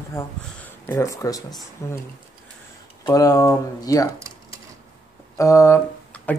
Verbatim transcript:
how I got it for Christmas. Mm. But um, yeah. Uh, I